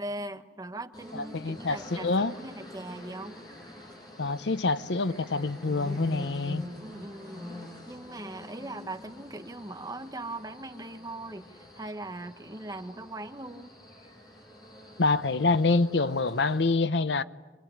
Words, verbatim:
Rồi có tinh tinh trà sữa hay là trà gì không? Có chứ, trà sữa với cả trà bình thường thôi nè. Nhưng mà ý là bà tính kiểu như mở cho bán mang đi thôi, hay là kiểu như làm một cái quán luôn? Bà thấy là nên kiểu mở mang đi hay là